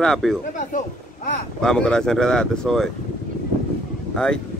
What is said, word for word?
Rápido. ¿Qué pasó? Ah, vamos, que la desenredate, eso es. Ay.